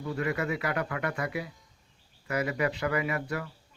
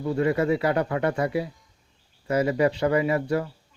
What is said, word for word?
বুধ রেখা যদি কাটা ফাটা থাকে তাহলে ব্যবসা বাণিজ্য